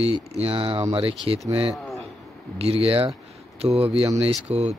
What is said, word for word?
यहाँ हमारे खेत में गिर गया, तो अभी हमने इसको